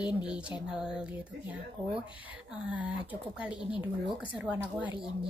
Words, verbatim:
di channel YouTube-nya aku. Uh, cukup kali ini dulu keseruan aku hari ini.